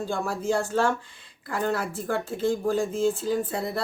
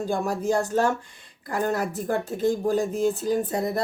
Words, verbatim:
জমা দিয়ে আসলাম, কারণ আরজিকর থেকেই বলে দিয়েছিলেন স্যারেরা